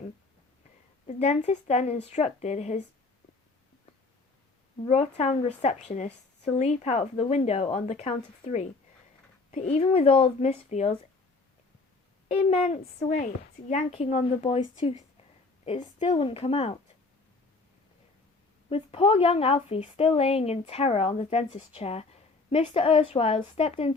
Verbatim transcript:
The dentist then instructed his Rawtown receptionist to leap out of the window on the count of three. But even with all of Miss Field's immense weight yanking on the boy's tooth, it still wouldn't come out. With poor young Alfie still laying in terror on the dentist's chair, Mister Erstwhile stepped into